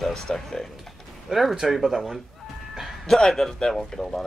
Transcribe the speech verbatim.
that was stuck there. Did I ever tell you about that one? that, that won't get old on it.